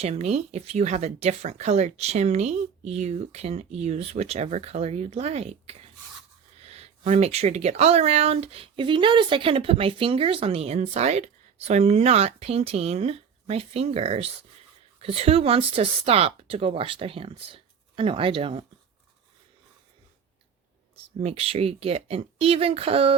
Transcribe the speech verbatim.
chimney. If you have a different colored chimney, you can use whichever color you'd like. I want to make sure to get all around. If you notice, I kind of put my fingers on the inside, so I'm not painting my fingers. Because who wants to stop to go wash their hands? I know I don't. Make sure you get an even coat.